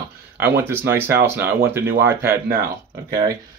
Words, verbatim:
I want this nice house now. I want the new iPad now, okay?